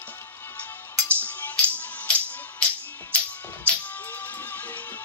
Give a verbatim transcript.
(no speech)